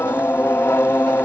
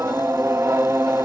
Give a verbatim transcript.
(no speech)